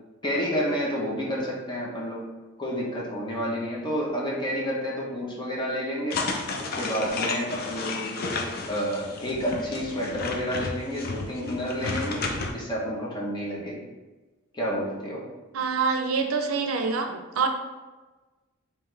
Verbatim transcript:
Carry करने हैं तो वो भी कर सकते हैं अपन लोग, कोई दिक्कत होने वाली नहीं है। तो अगर कैरी करते हैं तो बूट्स वगैरह ले लेंगे, उसके बाद में अपन लोग एक अच्छी स्वेटर वगैरह ले लेंगे, दो तीन इनर ले लेंगे, जिससे अपन को ठंड नहीं लगेगी। क्या बोलते हो? हाँ, ये तो सही रहेगा। और